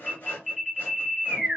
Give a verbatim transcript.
(no speech)